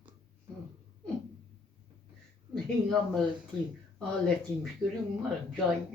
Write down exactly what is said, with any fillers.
Peygamber aleti müşkülüm var. Cahil.